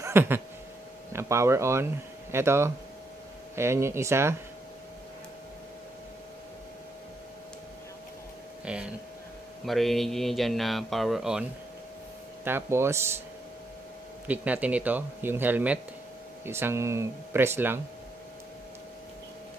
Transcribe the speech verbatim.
na power on. Ito, ayan yung isa. Ayan, marinig nyo dyan na power on. Tapos click natin ito, yung helmet, isang press lang.